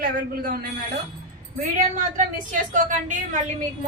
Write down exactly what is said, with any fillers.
Available గా ఉన్నాయి madam. వీడియోని మాత్రం మిస్ చేసుకోకండి. మళ్ళీ మీకు